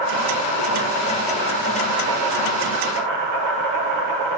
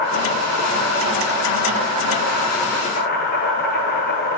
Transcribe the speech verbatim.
(no speech)